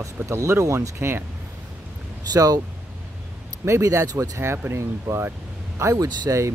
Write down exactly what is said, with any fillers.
but the little ones can't. So maybe that's what's happening, but I would say